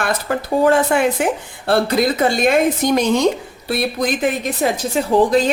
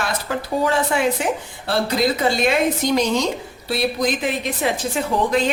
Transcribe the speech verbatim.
Fast पर थोड़ा सा ऐसे ग्रिल कर लिया है इसी में ही, तो ये पूरी तरीके से अच्छे से हो गई है।